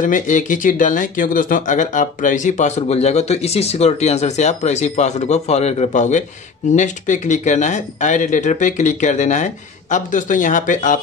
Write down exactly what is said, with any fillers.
में एक ही चीज डालना है, क्योंकि दोस्तों अगर आप प्राइवेसी पासवर्ड भूल जाएगा तो इसी सिक्योरिटी आंसर से आप प्राइवेसी पासवर्ड को फॉरवर्ड कर पाओगे। नेक्स्ट पे क्लिक करना है, ऐड लेटर पे क्लिक कर देना है। अब दोस्तों यहाँ पे आप